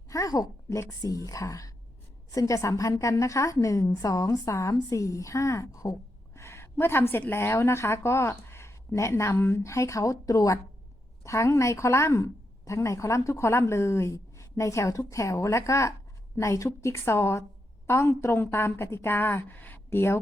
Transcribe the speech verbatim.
ห้า หกเลขสี่ค่ะซึ่งจะสัมพันธ์กันนะคะหนึ่ง สอง สาม สี่ ห้า หกเมื่อทำเสร็จแล้วนะคะก็แนะนำให้เขาตรวจทั้งในคอลัมน์ทั้งในคอลัมน์ทุกคอลัมน์เลยในแถวทุกแถวและก็ในทุกจิ๊กซอว์ต้องตรงตามกติกาเดี๋ยว